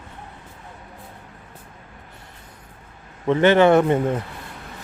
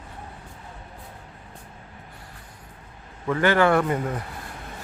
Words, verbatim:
원래라면은